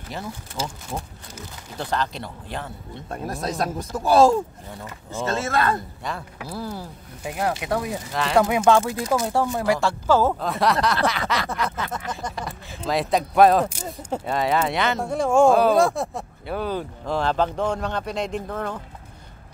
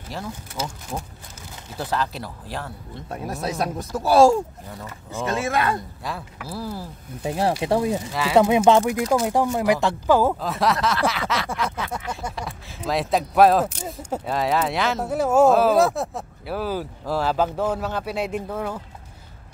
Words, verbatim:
Yan oh. Oh, oh. Ito sa akin oh. Yan. Tangin na mm. sa isang gusto ko. Yan oh. Eskalera. Oh. Yan. Mm. Hintay nga. Kita mo, kita mo yung baboy dito. May, may, may oh. tag pa oh. May tag pa oh. Yan, yan, yan. Oh, oh. Yun. Oh, habang doon mga Pinay din doon oh.